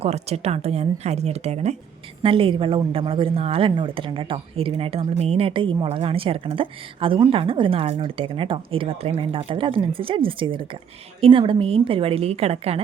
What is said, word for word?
കുറച്ചിട്ടാണ് കേട്ടോ ഞാൻ അരിഞ്ഞെടുത്തേക്കണേ. നല്ല എരിവുള്ള ഉണ്ടമുളക് ഒരു നാലെണ്ണം എടുത്തിട്ടുണ്ട് കേട്ടോ. എരിവിനായിട്ട് നമ്മൾ മെയിനായിട്ട് ഈ മുളകാണ് ചേർക്കുന്നത്, അതുകൊണ്ടാണ് ഒരു നാലെണ്ണം എടുത്തേക്കണേ കേട്ടോ. എരിവ് അത്രയും വേണ്ടാത്തവർ അതിനനുസരിച്ച് അഡ്ജസ്റ്റ് ചെയ്തെടുക്കുക. ഇനി നമ്മുടെ മെയിൻ പരിപാടിയിലേക്ക് കിടക്കുകയാണ്.